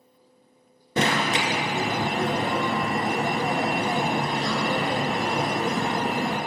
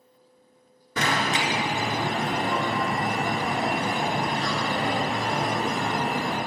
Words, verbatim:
(no speech)